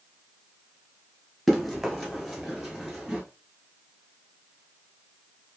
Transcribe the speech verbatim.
(no speech)